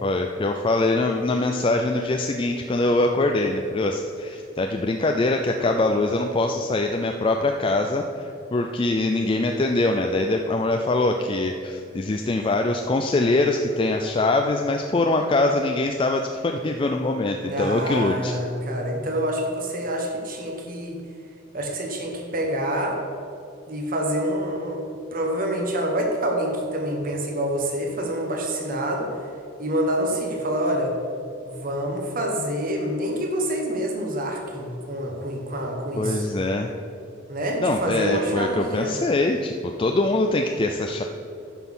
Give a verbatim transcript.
Foi o que eu falei na, na mensagem no dia seguinte, quando eu acordei. Né? Falei, tá de brincadeira que acaba a luz, eu não posso sair da minha própria casa porque ninguém me atendeu, né? Daí a mulher falou que existem vários conselheiros que têm as chaves, mas por um acaso ninguém estava disponível no momento, então eu que lute. Ah, cara, então eu acho que você acha que tinha que. Eu acho que você tinha que pegar e fazer um. um- provavelmente ah, vai ter alguém que também pensa igual você, fazer um abaixo-assinado e mandar no Cid e falar, olha, vamos fazer, nem que vocês mesmos arquem com, com, com, a- com Pois isso, é. né? De Não, fazer é, uma foi o que eu chavinha. pensei. Tipo, todo mundo tem que ter essa chave.